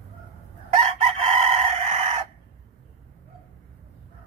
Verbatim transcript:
(no speech)